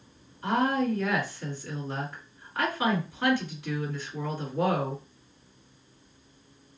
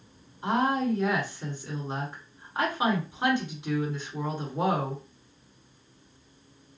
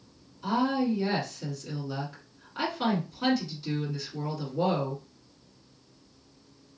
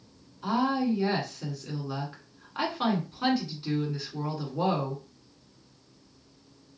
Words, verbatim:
"Ah, yes," says Ill Luck, "I find plenty to do in this world of woe."